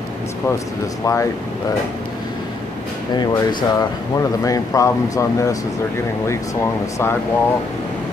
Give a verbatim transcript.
it's close to this light, but anyways, uh, one of the main problems on this is they're getting leaks along the sidewall.